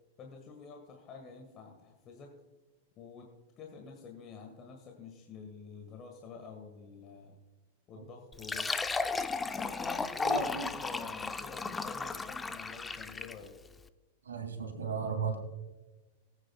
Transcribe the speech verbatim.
فانت تشوف ايه اكتر حاجة ينفع تحفزك وتكافئ نفسك بيها. يعني انت نفسك مش للدراسة بقى وال... والضغط وبس. ماشي، مشكلة. أقرب.